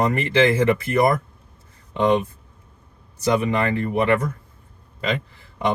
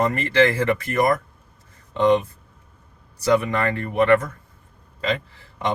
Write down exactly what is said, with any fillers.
on meet day hit a P R of seven ninety whatever. Okay.